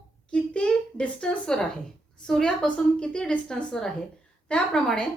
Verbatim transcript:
किती डिस्टन्सवर आहे, सूर्यापासून किती डिस्टन्सवर आहे त्याप्रमाणे